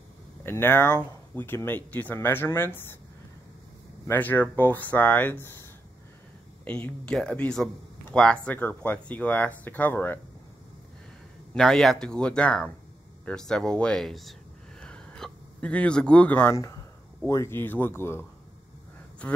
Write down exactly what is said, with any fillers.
And now we can make do some measurements, measure both sides, and you get a piece of plastic or plexiglass to cover it. Now you have to glue it down. There's several ways. You can use a glue gun, or you can use wood glue.